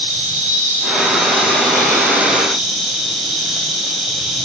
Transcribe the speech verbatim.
(no speech)